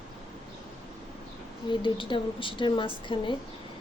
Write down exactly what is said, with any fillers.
এই দুটি ডাবল ক্রোশেটের মাঝখানে